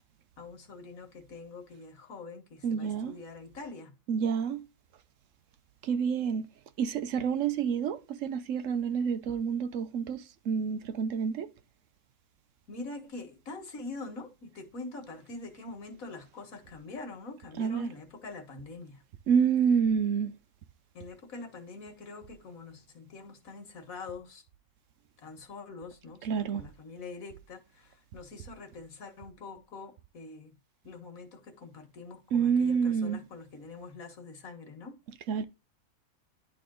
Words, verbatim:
a un sobrino que tengo que ya es joven, que se va a Ya, estudiar a Italia. ya, qué bien. ¿Y se, se reúnen seguido? ¿Hacen así reuniones de todo el mundo, todos juntos, mm, frecuentemente? Mira que tan seguido, ¿no? Y te cuento a partir de qué momento las cosas cambiaron, ¿no? A Cambiaron ver. en la época de la pandemia. Mm, En la época de la pandemia creo que como nos sentíamos tan encerrados, tan solos, ¿no? Solo con claro. la familia directa, nos hizo repensar un poco eh, los momentos que compartimos con aquellas Mm, personas con las que tenemos lazos de sangre, ¿no? claro.